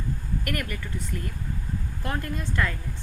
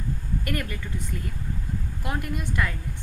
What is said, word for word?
inability to sleep, continuous tiredness.